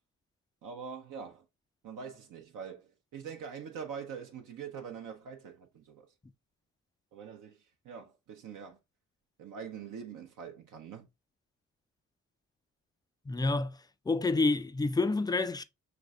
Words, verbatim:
Aber ja, man weiß es nicht, weil ich denke, ein Mitarbeiter ist motivierter, wenn er mehr Freizeit hat und sowas. Und wenn er sich ja ein bisschen mehr im eigenen Leben entfalten kann, ne? Ja, okay, die, die fünfunddreißig